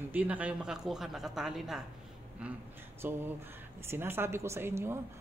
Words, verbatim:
Hindi na kayo makakuha, nakatali na. Mm. So, sinasabi ko sa inyo,